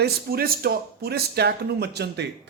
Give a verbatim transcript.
ਇਸ ਪੂਰੇ ਸਟੈਕ ਨੂੰ ਮੱਚਣ ਤੇ